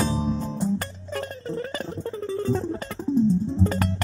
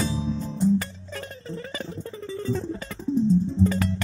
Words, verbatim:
(no speech)